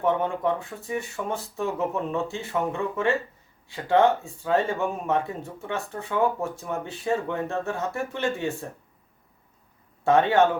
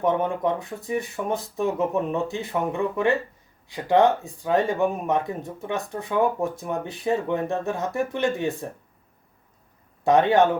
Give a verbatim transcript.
পরমাণু কর্মসূচির সমস্ত গোপন নথি সংগ্রহ করে সেটা ইসরায়েল এবং মার্কিন যুক্তরাষ্ট্র সহ পশ্চিমা বিশ্বের গোয়েন্দাদের হাতে তুলে দিয়েছে। তারই আলোকে